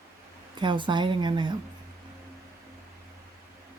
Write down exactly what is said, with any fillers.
แคลไซต์อย่างนั้นนะครับ